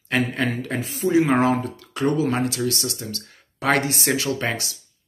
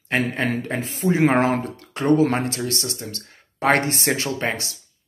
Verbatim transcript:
and, and, and fooling around with global monetary systems by these central banks